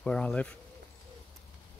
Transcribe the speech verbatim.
where I live.